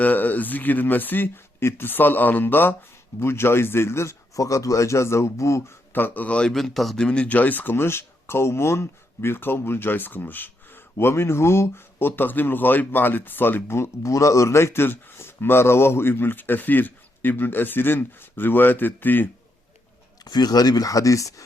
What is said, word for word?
e, zikredilmesi ittisal anında bu caiz değildir. Fakat bu ecazehu bu ta, gaybın takdimini caiz kılmış. Kavmun bir kavm bunu caiz kılmış. Ve minhu o takdimul gayb ma'al ittisali buna örnektir. Ma ravahu İbnül Esir İbnül Esir'in rivayet ettiği fi garibil hadis